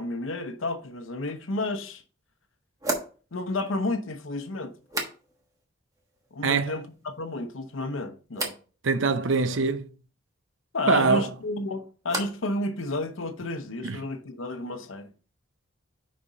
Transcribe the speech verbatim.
a minha mulher e tal, com os meus amigos, mas não dá para muito, infelizmente. O meu é. tempo não dá para muito, ultimamente, não. Tem estado preenchido? Ah, às vezes estou a ver um episódio e estou a três dias para ver um episódio de uma série.